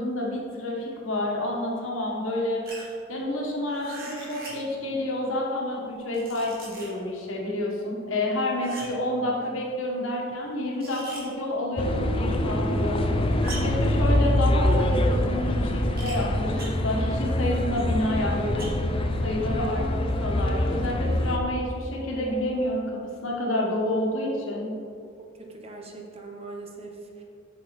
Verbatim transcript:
Da bir trafik var, anlatamam. Böyle, yani, ulaşım araçları çok geç geliyor. Zaten ben üç vesait gidiyorum işe biliyorsun. Eee, her metroyu on dakika bekliyorum derken yirmi dakikalık yol alıyorsun bir saat ulaşım. Metro şöyle daha hızlı uzun şekilde yapmışlar. Kişi sayısına binaen böyle sayıları arttırsalar. Özellikle tramvaya hiçbir şekilde binemiyorum kapısına kadar dolu olduğu için. Çok kötü gerçekten maalesef.